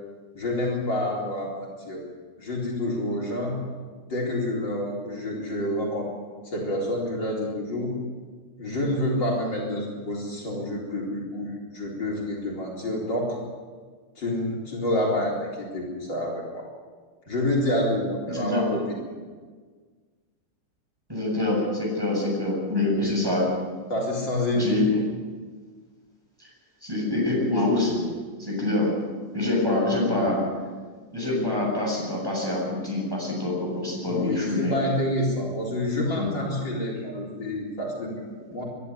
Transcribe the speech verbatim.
Je n'aime pas avoir mentir. Je dis toujours aux gens, dès que je me, je, je rencontre ces personnes, je leur dis toujours, je ne veux pas me mettre dans une position où je peux, où je devrais te mentir. Donc, tu, n- tu n'auras pas à t'inquiéter pour ça avec moi. Je le dis à tout le monde, même C'est à ma clair, copine. c'est clair, c'est clair, c'est clair. Mais, mais c'est ça. Ça, c'est sans J'ai, hésiter. c'est, et- et moi aussi, c'est clair. J'ai pas, j'ai pas, j'ai pas passer, passer à côté, passer comme, comme si par le Oui, c'est chemin. pas intéressant parce que je m'attends à ce que les gens le- fassent de même pour moi.